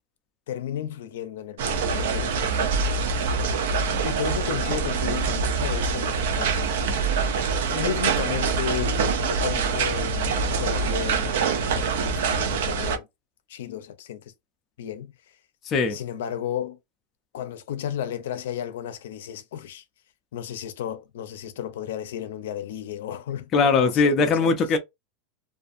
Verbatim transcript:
termina influyendo en el proceso. Y por eso considero que el chido, o sea, te sientes bien. Sí. Sin embargo, cuando escuchas la letra, sí hay algunas que dices, uy, no sé si esto, no sé si esto lo podría decir en un día de ligue o... Claro, sí, dejan mucho que